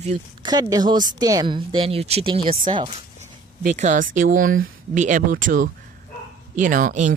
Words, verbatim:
If you cut the whole stem, then you're cheating yourself because it won't be able to, you know, increase.